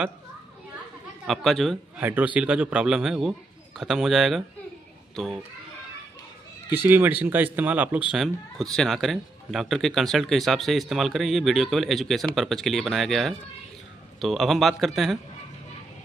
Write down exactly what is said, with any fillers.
आपका जो हाइड्रोसील का जो प्रॉब्लम है वो ख़त्म हो जाएगा। तो किसी भी मेडिसिन का इस्तेमाल आप लोग स्वयं खुद से ना करें, डॉक्टर के कंसल्ट के हिसाब से इस्तेमाल करें। ये वीडियो केवल एजुकेशन पर्पज़ के लिए बनाया गया है। तो अब हम बात करते हैं